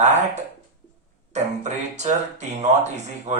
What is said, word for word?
At temperature T naught is equal